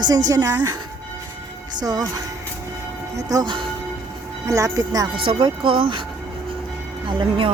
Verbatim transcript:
Pasensya na. So, ito, malapit na ako sa work ko. Alam nyo,